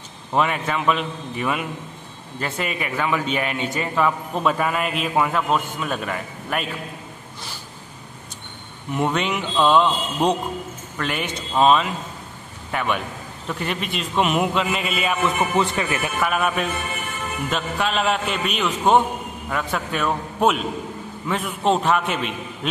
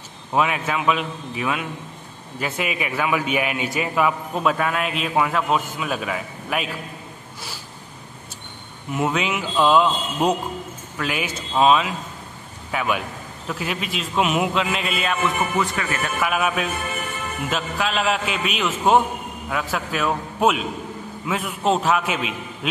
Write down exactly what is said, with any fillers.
One example given, जैसे एक example दिया है नीचे, तो आपको बताना है कि ये कौन सा फोर्स इसमें लग रहा है। Like moving a book placed on table, तो किसी भी चीज़ को मूव करने के लिए आप उसको पुश करके धक्का लगा पे धक्का लगा के भी उसको रख सकते हो। पुल मीन्स उसको उठा के भी।